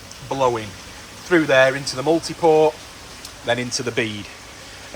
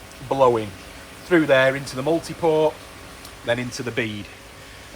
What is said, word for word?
blowing through there into the multi-port, then into the bead.